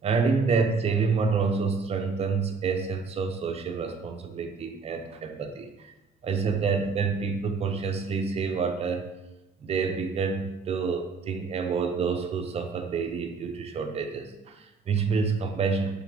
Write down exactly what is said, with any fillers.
Adding that saving water also strengthens a sense of social responsibility and empathy. I said that when people consciously save water, they begin to think about those who suffer daily due to shortages, which builds compassion